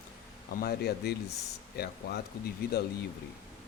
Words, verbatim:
A maioria deles é aquático de vida livre.